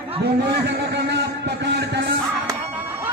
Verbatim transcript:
डोंबिवली संघाकडनं पकड त्याला